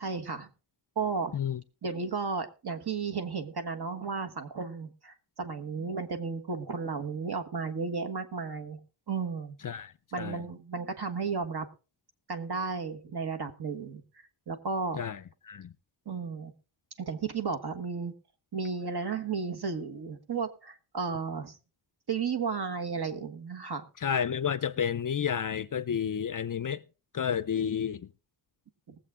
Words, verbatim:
ใช่ค่ะก็อืมเดี๋ยวนี้ก็อย่างที่เห็นเห็นกันนะเนาะว่าสังคมสมัยนี้มันจะมีกลุ่มคนเหล่านี้ออกมาเยอะแยะมากมายอืมใช่มันใช่มันมันก็ทำให้ยอมรับกันได้ในระดับหนึ่งแล้วก็ใช่ใช่อืมอย่างที่พี่บอกอะมีมีอะไรนะมีสื่อพวกเอ่อซีรีส์วายอะไรอย่างเงี้ยค่ะใช่ไม่ว่าจะเป็นนิยายก็ดีแอนิเมะก็ดี